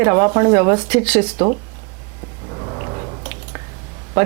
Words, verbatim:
रवा पण व्यवस्थित शिजतो.